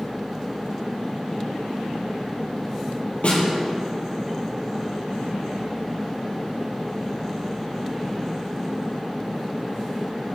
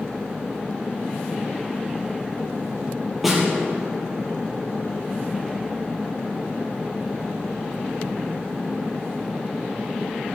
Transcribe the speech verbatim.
(no speech)